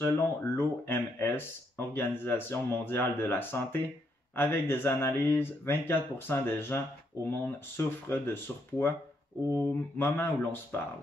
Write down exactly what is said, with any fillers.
selon l'O M S, Organisation mondiale de la santé. Avec des analyses, vingt-quatre pour cent des gens au monde souffrent de surpoids au moment où l'on se parle.